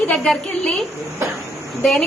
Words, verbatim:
దగ్గరికి వెళ్ళి దేని